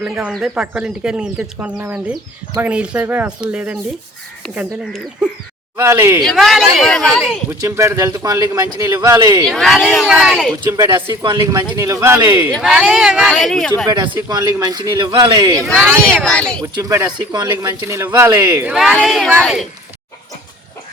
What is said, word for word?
ఇంకా ఉంది. పక్క వాళ్ళ ఇంటికి నీళ్ళు తెచ్చుకుంటున్నామండి. మాకు నీళ్ళు సరిపోయి అసలు లేదండి. ఇంకంతేనండి. బుచ్చింపేట దళిత కాలనీకి మంచినీళ్ళు ఇవ్వాలి. బుచ్చింపేట ఎస్సీ కాలనీకి మంచినీళ్ళు ఇవ్వాలి. బుచ్చింపేట ఎస్సీ కాలనీకి మంచినీళ్ళు ఇవ్వాలి. బుచ్చింపేట ఎస్సీ కాలనీకి మంచినీళ్ళు ఇవ్వాలి.